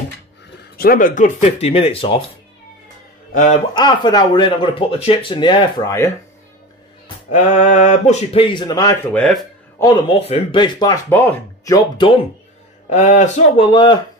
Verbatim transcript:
So I'm a good fifty minutes off. Uh, half an hour in, I'm going to put the chips in the air fryer. Uh, mushy peas in the microwave. On a muffin, bish bash bosh, job done. Uh, so we'll uh,